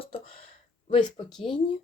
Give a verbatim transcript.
Просто ви спокійні,